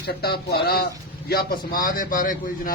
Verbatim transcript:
ਛੱਟਾ ਭਾਰਾ ਜਾਂ ਪਸਮਾ ਦੇ ਬਾਰੇ ਕੋਈ ਜਨਾਬ